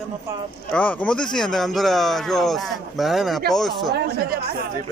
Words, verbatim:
Ah, come ti senti quando giochi? Bene, a posto?